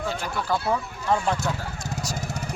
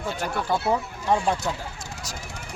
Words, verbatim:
ছোট কাপড় আর বাচ্চাটা।